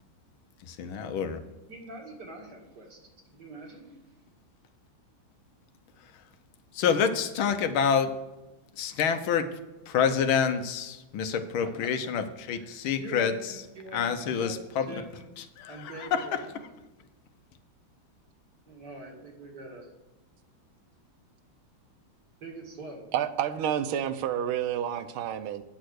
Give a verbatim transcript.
You seen that, or? He knows, but I have questions. Can you imagine? So let's talk about Stanford president's misappropriation of trade secrets as it was published. No, I think we gotta take it slow. I, I've known Sam for a really long time, and